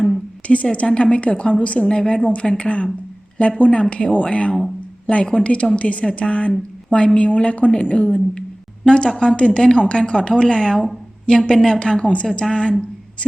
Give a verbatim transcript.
ที่เจอจันทำให้เกิดความรู้สึกในแวดวงแฟนคลับและผู้นำ เค โอ แอล หลายคนที่โจมตีเสี่ยวจานไวมิวและคนอื่นๆนอกจากความตื่นเต้นของการขอโทษแล้วยังเป็นแนวทางของเสี่ยวจาน